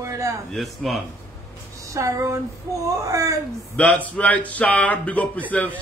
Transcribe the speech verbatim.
Yes, man. Sharon Forbes. That's right, Char. Big up yourself.